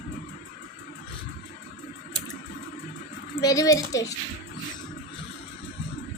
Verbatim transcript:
very very tasty.